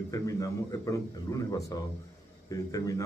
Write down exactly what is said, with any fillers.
Terminamos, eh, perdón, el lunes pasado, eh, terminamos